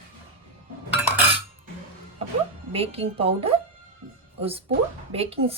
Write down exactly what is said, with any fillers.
அப்புறம் baking powder ஒரு spoon, packing